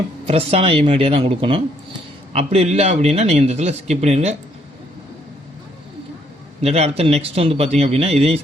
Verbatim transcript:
ஃப்ரெஷ்ஷான இமெயில் ஐடியாக தான் கொடுக்கணும். அப்படி இல்லை அப்படின்னா நீங்கள் இந்த இடத்துல ஸ்கிப் பண்ணிடுங்க. இந்த இடத்துல அடுத்து நெக்ஸ்ட் வந்து பார்த்தீங்க அப்படின்னா இதையும்